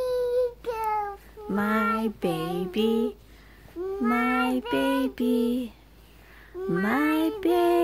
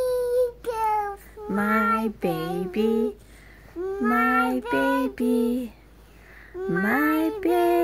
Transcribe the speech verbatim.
My baby, my baby, my baby.